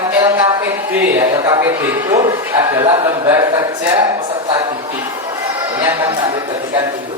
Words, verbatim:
L K P D ya, L K P D itu adalah lembar kerja peserta didik. Ini akan saya jadikan dulu.